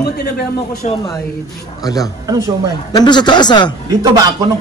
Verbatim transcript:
Kung tinabihan mo ko siomay. Ala. Anong siomay? Nandun sa taas ah. Dito ba ako nung